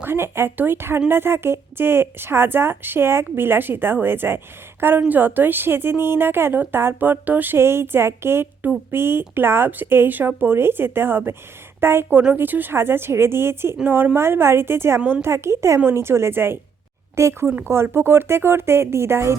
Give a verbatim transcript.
ওখানে এতই ঠান্ডা থাকে যে সাজা সে এক বিলাসিতা হয়ে যায়। কারণ যতই সেজে নিই না কেন তারপর তো সেই জ্যাকেট, টুপি, গ্লাভস এইসব পরেই যেতে হবে। তাই কোনো কিছু সাজা ছেড়ে দিয়েছি, নর্মাল বাড়িতে যেমন থাকি তেমনই চলে যাই। দেখুন, গল্প করতে করতে দিদা